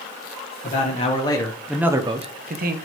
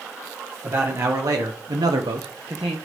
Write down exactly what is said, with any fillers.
About an hour later, another boat, containing